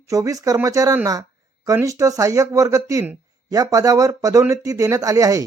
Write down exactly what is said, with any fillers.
चोवीस कर्मचाऱ्यांना कनिष्ठ सहाय्यक वर्ग तीन या पदावर पदोन्नती देण्यात आली आहे।